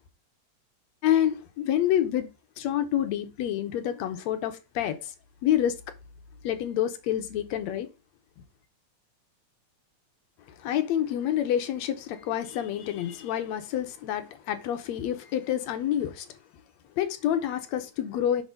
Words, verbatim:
And when we withdraw too deeply into the comfort of pets, we risk letting those skills weaken, right? I think human relationships require some maintenance, while muscles that atrophy if it is unused. Pets don't ask us to grow